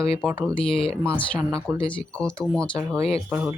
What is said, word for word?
তবে পটল দিয়ে মাছ রান্না করলে যে কত মজার হয় একবার হলে